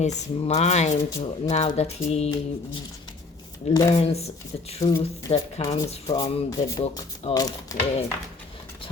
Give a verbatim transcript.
his mind now that he learns the truth that comes from the book of uh,